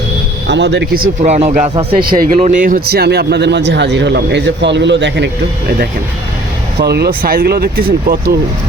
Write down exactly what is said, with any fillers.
আমাদের কিছু পুরানো গাছ আছে, সেইগুলো নিয়ে হচ্ছে আমি আপনাদের মাঝে হাজির হলাম। এই যে ফলগুলো দেখেন একটু, এই দেখেন ফলগুলো সাইজগুলো দেখতেছেন কত